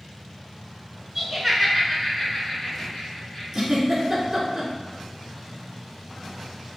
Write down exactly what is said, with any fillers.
(no speech)